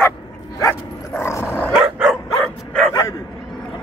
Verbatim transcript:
Baby.